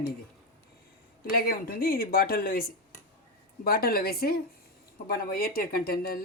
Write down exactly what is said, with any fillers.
ఇది ఇలాగే ఉంటుంది. ఇది బాటిల్లో వేసి బాటిల్లో వేసి మనం ఎయిర్ టైట్ కంటైనర్లో